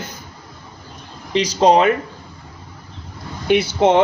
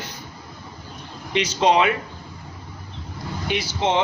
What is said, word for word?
is called is called